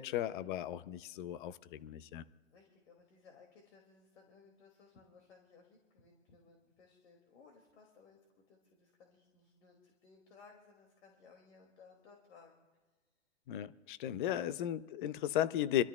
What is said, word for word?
aber auch nicht so aufdringlich, ja. Richtig, aber diese Eye-Catcher, das ist dann irgendwas, was man wahrscheinlich auch liebgewinnt, wenn man feststellt: „Oh, das passt aber jetzt gut dazu. Das kann ich nicht nur zu dem tragen, sondern das kann ich auch hier und da und dort tragen.“ Ja, stimmt. Ja, es sind interessante Ideen.